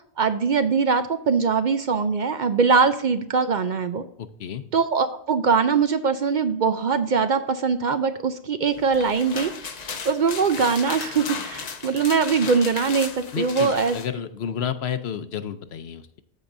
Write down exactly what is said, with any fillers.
आधी अधी रात वो पंजाबी सॉन्ग है अ, बिलाल सीड का गाना है वो। ओके। तो अ, वो गाना मुझे पर्सनली बहुत ज़्यादा पसंद था बट उसकी एक लाइन थी, उसमें वो गाना मतलब मैं अभी गुनगुना नहीं सकती नहीं हूँ, वो प्लीज़ ऐस अगर गुनगुना पाएँ तो ज़रूर बताइए उसे।